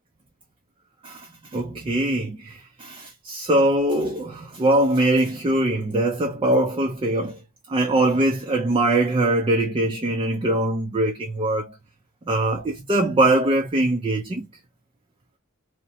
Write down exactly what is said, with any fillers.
Okay. So, wow, Mary Curie, that's a powerful figure. I always admired her dedication and groundbreaking work. Uh, is the biography engaging?